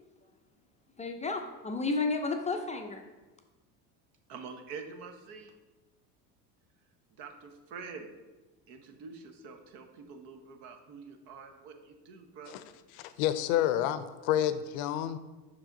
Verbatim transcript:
There you go. I'm leaving it with a cliffhanger. I'm on the edge of my seat. Doctor Fred, introduce yourself. Tell people a little bit about who you are and what you do, brother. Yes, sir. I'm Fred Jones.